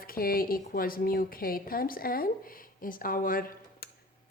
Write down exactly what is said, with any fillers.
k equals mu k times n is our